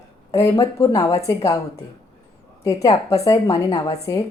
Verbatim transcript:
रहमतपूर नावाचे गाव होते. तेथे आप्पासाहेब माने नावाचे